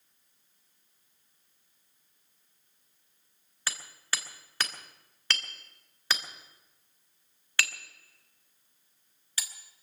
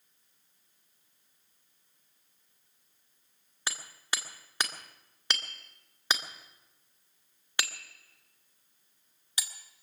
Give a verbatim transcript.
(no speech)